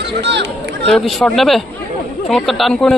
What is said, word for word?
কেউ কি শট নেবে? চমৎকার টান করে